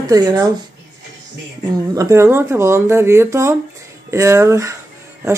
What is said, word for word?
Tai yra apie vienuoliktą valandą ryto ir aš